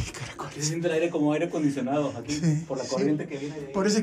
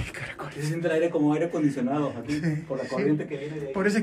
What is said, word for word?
Se siente el aire como aire acondicionado aquí, sí, por la corriente sí, que viene de ahí. Por ese